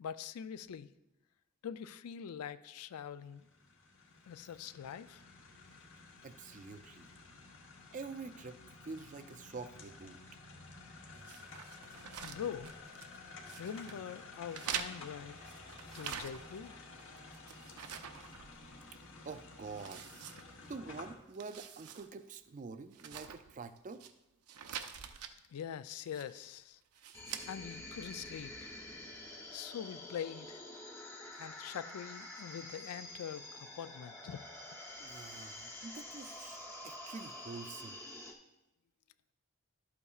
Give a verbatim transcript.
But seriously, don't you feel like traveling resets life? Absolutely. Every trip feels like a soft reboot. Bro, remember our train ride to Jaipur? Oh god. The one where the uncle kept snoring like a tractor? Yes, yes. And we couldn't sleep. So we played and Shakri with the entire compartment. That was actually wholesome.